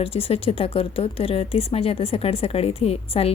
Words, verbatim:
ची स्वच्छता करतो. तर तीच माझी आता सकाळ सकाळी इथे चालली